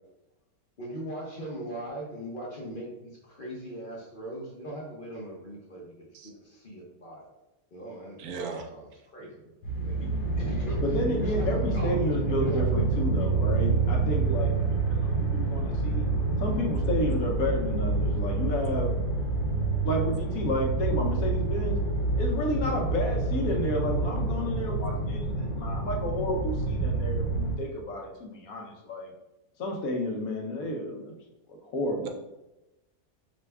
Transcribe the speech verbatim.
When you watch him live, when you watch him make these crazy ass throws, you don't have to wait on the replay. You can see it live. You know, and yeah, it's crazy. But then again, every stadium is built different too, though, right? I think like you want to see some people's stadiums are better than others. Like you have, like with D T, like think about Mercedes-Benz. It's really not a bad seat in there. Like when I'm going in there watching it, it's not like a horrible seat in there when you think about it. To be honest, like some stadiums, man, they look horrible.